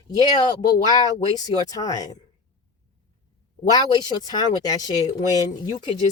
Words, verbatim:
Yeah, but why waste your time? Why waste your time with that shit when you could just